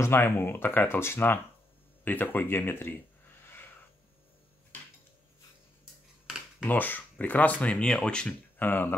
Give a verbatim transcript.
Нужна ему такая толщина при такой геометрии. Нож прекрасный, мне очень э, нравится.